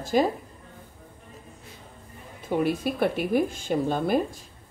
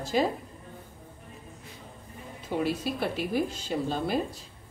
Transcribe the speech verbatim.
गाजर, थोड़ी सी कटी हुई शिमला मिर्च,